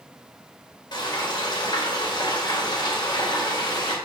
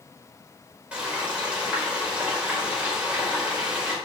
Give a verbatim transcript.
(no speech)